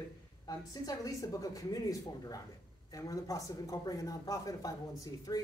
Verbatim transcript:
Um, since I released the book, a community is formed around it. And we're in the process of incorporating a nonprofit, a five oh one c three.